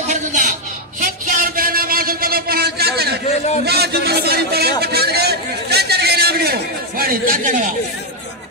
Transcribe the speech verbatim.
फर्जदा सब चार बयाना मासूम को पढ़ा चाचर नौ जुम्मन बारी पढ़ा पठाने चाचर के नाम लियो बड़ी चाचर